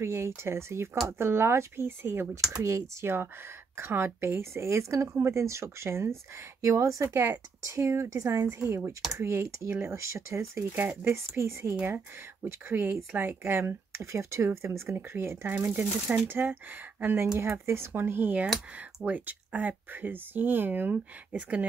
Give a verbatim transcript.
Creator. So you've got the large piece here which creates your card base. It is going to come with instructions. You also get two designs here which create your little shutters. So you get this piece here which creates like um if you have two of them, it's going to create a diamond in the center, and then you have this one here which I presume is going